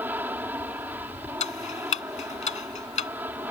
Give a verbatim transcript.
(no speech)